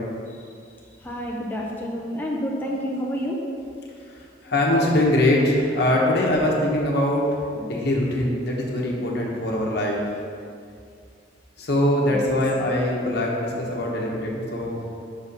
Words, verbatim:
Hi, good afternoon. I'm good, thank you. How are you? I'm also doing great. Uh, today I was thinking about daily routine that is very important for our life. So that's why I would like to discuss about daily routine. So